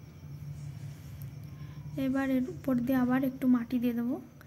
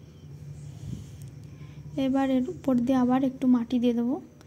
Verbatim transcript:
এবার এর উপর দিয়ে আবার একটু মাটি দিয়ে দেবো